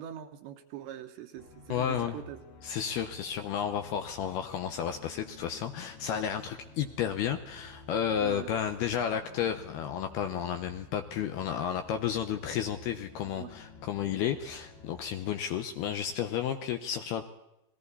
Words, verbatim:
annonce, donc je pourrais, c'est c'est- c'est- c'est Ouais, une des ouais. hypothèses. C'est sûr, c'est sûr. Mais on va voir ça, on va voir comment ça va se passer. De toute façon, ça a l'air un truc hyper bien. Euh, Ouais, Ben déjà l'acteur, euh, on n'a pas, on a même pas pu, on a, on n'a pas besoin de le présenter vu comment ouais. comment il est. Donc c'est une bonne chose. Ben j'espère vraiment que qu'il sortira